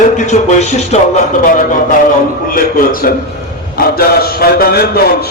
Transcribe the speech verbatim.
কিছু বৈশিষ্ট্য আল্লাহ তাবারক ওয়া তাআলা উল্লেখ করেছেন। আর যারা শয়তানের দল